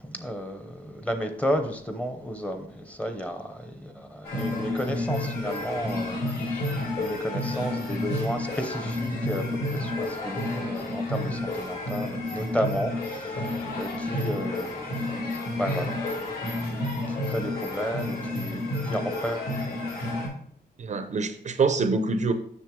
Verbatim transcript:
euh, la méthode justement aux hommes. Et ça, il y a, il y a- il y a une méconnaissance finalement, euh, une méconnaissance des besoins spécifiques à la population masculine euh, en termes de santé mentale, notamment, euh, qui, euh, bah, voilà, qui crée des problèmes, qui, qui en fait. Ouais, mais je, je pense que c'est beaucoup dû au